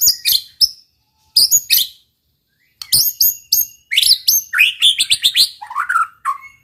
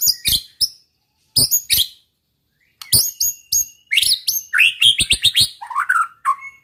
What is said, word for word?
(no speech)